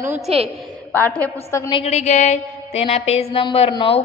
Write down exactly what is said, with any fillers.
નું છે પાઠ્યપુસ્તક નીકળી ગઈ, તેના પેજ નંબર નવ